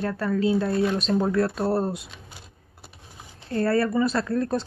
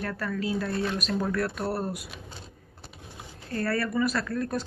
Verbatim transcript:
Ya tan linda, ella los envolvió todos. Eh, hay algunos acrílicos